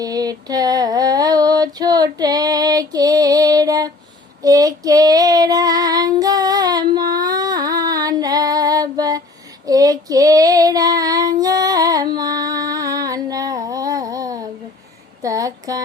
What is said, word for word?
ओ छोटे केड़ा एके रंग मानव एके रंग मानव तक